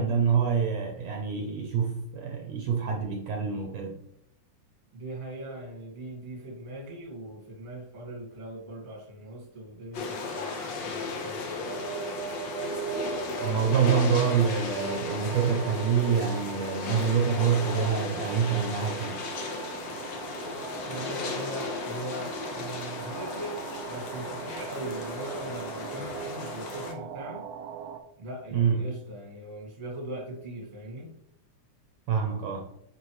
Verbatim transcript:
ده ان هو ي- يعني يشوف يشوف حد بيتكلم وكده. دي حقيقة يعني، دي دي في دماغي، وفي دماغي حوار الكلاود برضه عشان الهوست والدنيا تبقى أسهل بكتير. الموضوع برضه هو اللي اللي تخليه يعني لازم يبقى هوست ده يبقى انت معاك. ما هو هو يعني بحسه، بس مش كتير قوي يعني. هو لما بيكون حافظ السيتنج بتاعه، لا يعني امم قشطة، يعني هو مش بياخد وقت كتير، فاهمني؟ فاهمك اه.